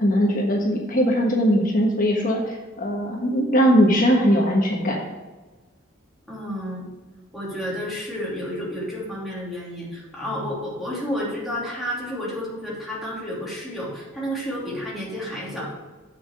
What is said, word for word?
可能觉得自己配不上这个女生，所以说，呃，让女生很有安全感。嗯，我觉得是有一种有这方面的原因。啊，我我而且我知道他就是我这个同学，他当时有个室友，他那个室友比他年纪还小，